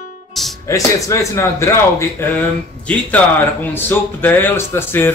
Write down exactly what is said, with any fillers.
Esiet sveicināti, draugi! Ģitāra un supdēles, tas ir